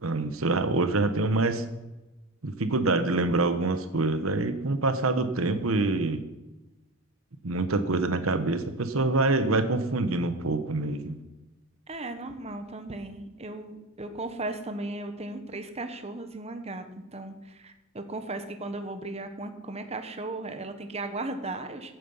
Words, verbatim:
Então, isso, ah, hoje eu já tenho mais dificuldade de lembrar algumas coisas. Aí, com o passar do tempo e muita coisa na cabeça, a pessoa vai, vai confundindo um pouco mesmo. É, normal também. Eu, eu confesso também, eu tenho três cachorros e uma gata. Então, eu confesso que quando eu vou brigar com a, com a minha cachorra, ela tem que aguardar eu